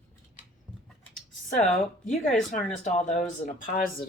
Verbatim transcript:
So you guys harnessed all those in a positive